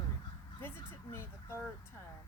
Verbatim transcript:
visited me the third time.